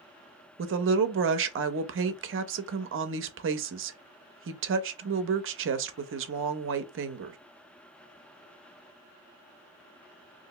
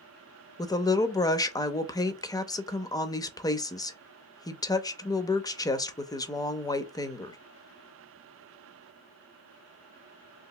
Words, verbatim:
With a little brush I will paint capsicum on these places. He touched Milburgh's chest with his long white finger.